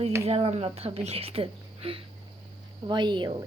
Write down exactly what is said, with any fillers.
Güzel anlatabilirdim. While